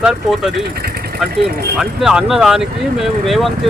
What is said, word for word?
సరిపోతుంది అంటున్నారు. అంటే అన్నదానికి మేము రేవంత్